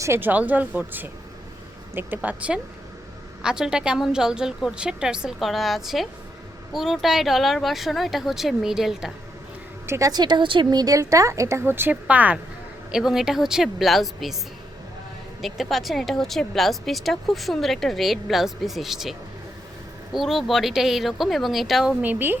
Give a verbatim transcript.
সে জল জল করছে, দেখতে পাচ্ছেন আঁচলটা কেমন জল জল করছে, টার্সেল করা আছে, পুরোটাই ডলার বসানো। এটা হচ্ছে মিডলটা, ঠিক আছে, এটা হচ্ছে মিডলটা, এটা হচ্ছে পার এবং এটা হচ্ছে ব্লাউজ পিস, দেখতে পাচ্ছেন এটা হচ্ছে ব্লাউজ পিসটা। খুব সুন্দর একটা রেড ব্লাউজ পিস এসছে, পুরো বডিটা এইরকম এবং এটাও মেবি